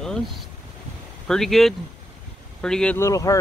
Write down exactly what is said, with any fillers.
Well, pretty good, pretty good little herd.